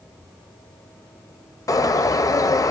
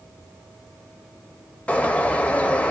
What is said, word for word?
(no speech)